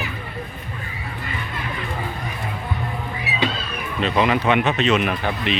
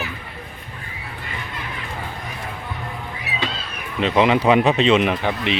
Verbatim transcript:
หน่วยของนันทวันภาพยนตร์นะครับดี